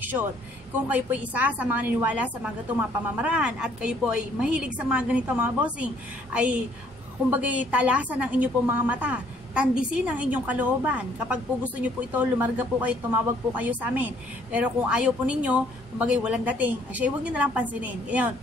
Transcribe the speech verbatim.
Kung kayo po isa sa mga niniwala sa mga ganitong mga pamamaraan at kayo po ay mahilig sa mga ganito mga bossing, ay kumbagay talasan ng inyo po mga mata, tandisin ang inyong kalooban. Kapag po gusto nyo po ito, lumarga po kayo, tumawag po kayo sa amin. Pero kung ayaw po ninyo, kumbagay walang dating, asya, huwag nyo nalang pansinin. Ngayon,